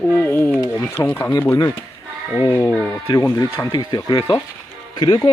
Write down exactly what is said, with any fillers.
오오 엄청 강해 보이는 오 드래곤들이 잔뜩 있어요. 그래서 드래곤